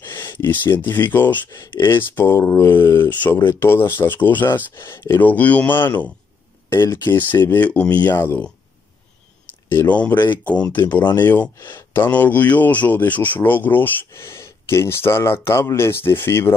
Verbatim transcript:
y científicos es por eh, sobre todas las cosas el orgullo humano el que se ve humillado. El hombre contemporáneo, tan orgulloso de sus logros, que instala cables de fibra